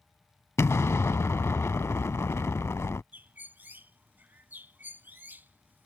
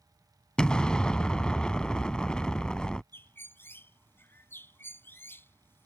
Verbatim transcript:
(no speech)